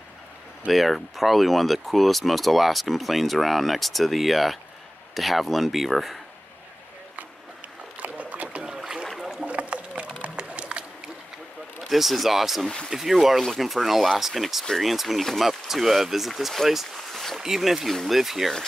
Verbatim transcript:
They are probably one of the coolest, most Alaskan plains around, next to the uh, de Havilland beaver. This is awesome. If you are looking for an Alaskan experience when you come up to uh, visit this place, even if you live here,